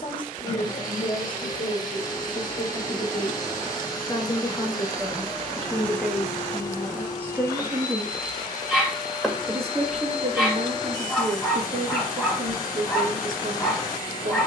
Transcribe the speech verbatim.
Starting the conflict between the base and the mother. Strange indeed. The description that the American appears before the second degree is